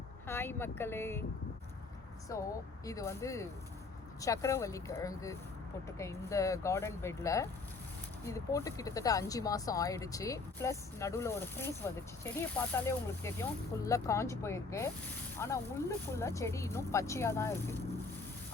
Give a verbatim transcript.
Hi மக்களே. So இது வந்து சக்கரவள்ளி கிழங்கு போட்டிருக்கேன் இந்த கார்டன் பெட்டில். இது போட்டு கிட்டத்தட்ட அஞ்சு மாதம் ஆயிடுச்சு. ப்ளஸ் நடுவில் ஒரு ஃப்ரீஸ் வந்துடுச்சு. செடியை பார்த்தாலே உங்களுக்கு தெரியும் ஃபுல்லாக காஞ்சி போயிருக்கு. ஆனால் உள்ளுக்குள்ளே செடி இன்னும் பச்சையாக தான் இருக்குது.